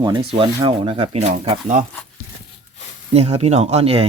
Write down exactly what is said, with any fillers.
หัวในสวนเฮ้านะครับพี่น้องครับเนาะนี่ครับพี่น้องอ่อนแอ